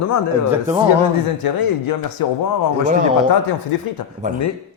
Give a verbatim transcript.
demande. Exactement. S'il y a hein. des intérêts, il dirait merci, au revoir, on va voilà, acheter des on... patates et on fait des frites. Voilà. Mais